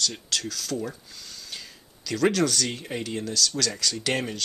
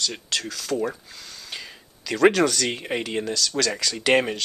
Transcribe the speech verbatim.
it to four. The original Z eighty in this was actually damaged.